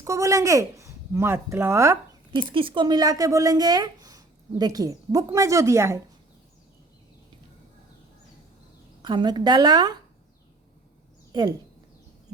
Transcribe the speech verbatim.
को बोलेंगे, मतलब किस किस को मिला के बोलेंगे? देखिए बुक में जो दिया है, अमिग्डाला एल